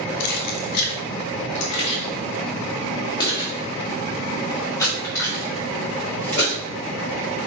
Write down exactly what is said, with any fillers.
(no speech)